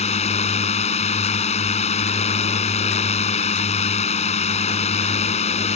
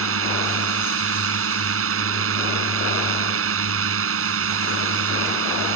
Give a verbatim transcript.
(no speech)